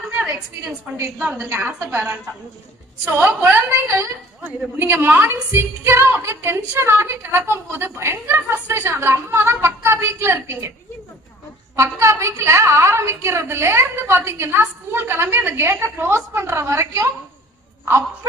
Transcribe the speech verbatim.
அதை எக்ஸ்பீரியன்ஸ் பண்ணிட்டு தான் வந்திருக்கேன் ஆஸ் அ பேரண்டா. சோ குழந்தைகள் நீங்க மார்னிங் சீக்கிரம் அப்படியே டென்ஷன் ஆகி கிளப்பும் போது பயங்கர ஃப்ரஸ்ட்ரேஷன். அது அம்மா தான் பக்கா வீக்ல இருப்பீங்க. பக்கா வீக்ல ஆரம்பிக்கிறதுல இருந்து பாத்தீங்கன்னா ஸ்கூல் கிளம்பி அந்த கேட்டை க்ளோஸ் பண்ற வரைக்கும் அப்படி